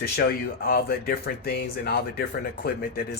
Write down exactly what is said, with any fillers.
to show you all the different things and all the different equipment that is